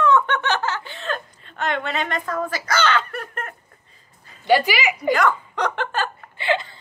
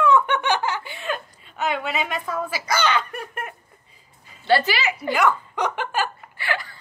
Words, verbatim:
Alright, when I messed up, I was like, ah! That's it? No.